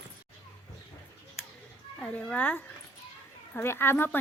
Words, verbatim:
અરે વાહ, હવે આમાં પણ